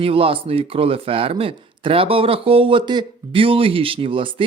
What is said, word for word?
власної кролеферми треба враховувати біологічні властивості